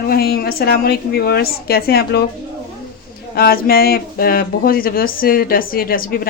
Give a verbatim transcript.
अस्सलाम वालेकुम व्यूअर्स, कैसे हैं आप लोग। आज मैं बहुत ही ज़बरदस्त रेसिपी बनाई